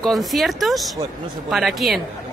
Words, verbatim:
¿Conciertos? ¿Para quién?